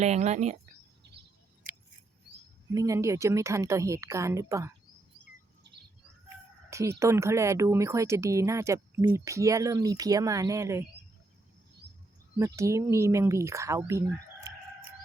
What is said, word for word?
แรงแล้วเนี่ยไม่งั้นเดี๋ยวจะไม่ทันต่อเหตุการณ์หรือเปล่าที่ต้นเขาแลดูไม่ค่อยจะดีน่าจะมีเพี้ยเริ่มมีเพี้ยมาแน่เลยเมื่อกี้มีแมงหวี่ขาวบิน